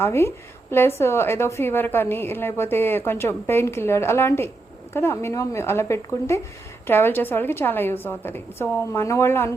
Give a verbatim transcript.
అవి ప్లస్ ఏదో ఫీవర్ కానీ లేకపోతే కొంచెం పెయిన్ కిల్లర్ అలాంటి కదా మినిమం అలా పెట్టుకుంటే ట్రావెల్ చేసే వాళ్ళకి చాలా యూజ్ అవుతుంది. సో మన వాళ్ళు